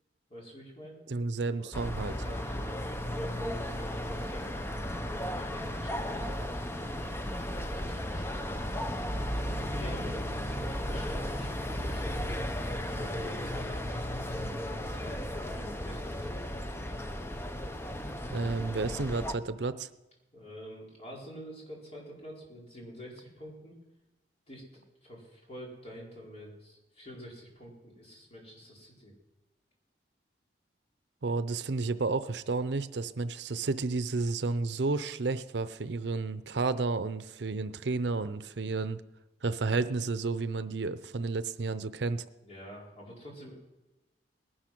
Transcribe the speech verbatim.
Weißt du, wie ich meine? Demselben Song halt. Ähm, wer ist denn gerade zweiter Platz? Ähm, Arsenal ist gerade zweiter Platz mit siebenundsechzig Punkten. Dicht verfolgt dahinter mit vierundsechzig Punkten ist es Manchester City. Boah, das finde ich aber auch erstaunlich, dass Manchester City diese Saison so schlecht war für ihren Kader und für ihren Trainer und für ihren, ihre Verhältnisse, so wie man die von den letzten Jahren so kennt. Ja, aber trotzdem